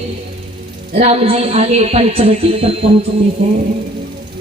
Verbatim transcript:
राम जी आगे पंचवटी तक पहुंचते हैं।